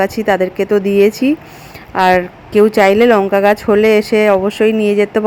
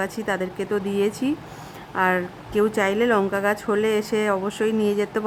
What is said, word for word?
আছি তাদেরকে তো দিয়েছি, আর কেউ চাইলে লঙ্কা গাছ হলে এসে অবশ্যই নিয়ে যেতে